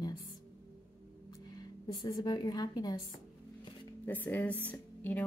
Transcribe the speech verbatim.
This is about your happiness. This is, you know,